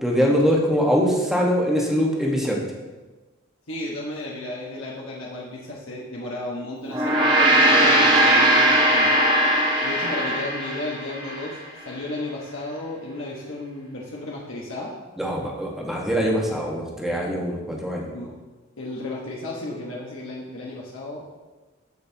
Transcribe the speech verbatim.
Pero Diablo dos es como aún sano en ese loop enviciante. Sí, de todas maneras, que la, es de la época en la cual Blizzard se demoraba un mundo en hacer. De hecho, para que te hagan una idea, el Diablo dos salió el año pasado en una versión, versión remasterizada. No, más del año pasado, unos tres años, unos cuatro años. El remasterizado sí, porque me parece que el año, el año pasado